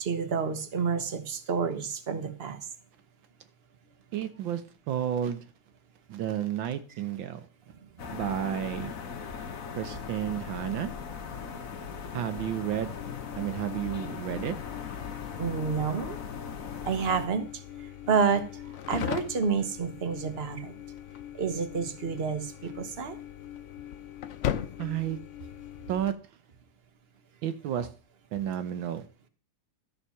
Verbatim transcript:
to those immersive stories from the past? It was called The Nightingale by Kristen Hanna. Have you read I mean have you read it? No, I haven't, but I've heard amazing things about it. Is it as good as people say? I thought it was phenomenal.